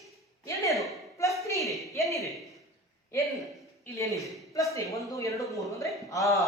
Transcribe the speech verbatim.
ಎರಡನೇದು plus three ಇದೆ, N ಇದೆ, ಎನ್ ಇಲ್ಲಿ ಎನ್ ಇದೆ ಪ್ಲಸ್ ತ್ರೀ, ಒಂದು ಎರಡು ಮೂರು ಅಂದ್ರೆ ಆರು.